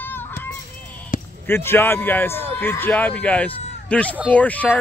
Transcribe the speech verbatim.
Good job, you guys. Good job, you guys. There's four sharks.